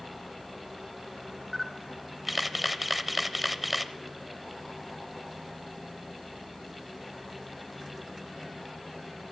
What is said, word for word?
(no speech)